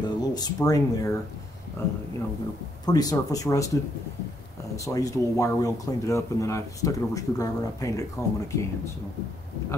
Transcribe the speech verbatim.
The little spring there, uh, you know, they're pretty surface rusted. Uh, so I used a little wire wheel, cleaned it up, and then I stuck it over a screwdriver and I painted it chrome in a can. So.